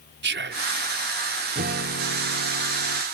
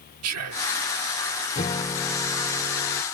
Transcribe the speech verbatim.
J.